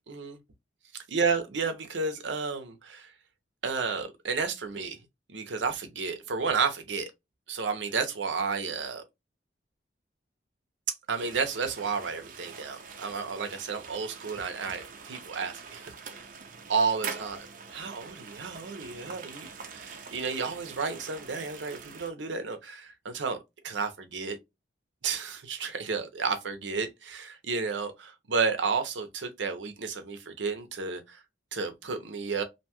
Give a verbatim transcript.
Mhm. Yeah, yeah, because, um, uh and that's for me, because I forget. For one, I forget. So, I mean, that's why I, uh I mean, that's that's why I write everything down. I'm I like I said, I'm old school, and I I people ask me all the time, "How old are you? How old are you? How old are you?" You know, you always write something down. I was like, people don't do that, no. I'm telling, because I forget. Straight up, I forget, you know. But I also took that weakness of me forgetting to to put me up.